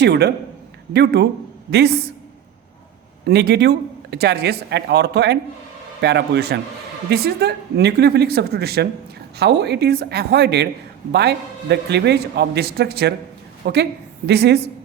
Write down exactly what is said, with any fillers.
due to these negative charges at ortho and para position. This is the nucleophilic substitution, how it is avoided by the cleavage of the structure. Okay, this is